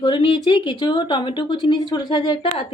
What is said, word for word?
করে নিয়েছি, কিছু টমেটো কুচি নিয়েছি ছোটো সাইজে একটা,